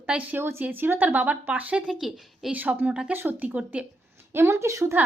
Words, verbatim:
তাই সেও চেয়েছিল তার বাবার পাশে থেকে এই স্বপ্নটাকে সত্যি করতে। এমনকি সুধা